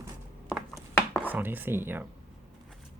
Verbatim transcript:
ซองที่สี่ครับ